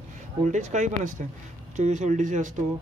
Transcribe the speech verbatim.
voltage काही पण असतं, चोवीस व्होल्टेज असतो,